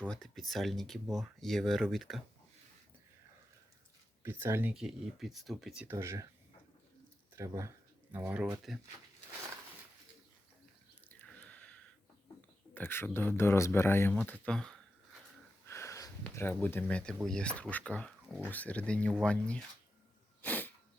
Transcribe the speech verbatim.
Під сальники, бо є виробітка. Під сальники і під ступиці теж треба наварувати. Так що дорозбираємо то. Треба буде мити, бо є стружка у середині в ванні.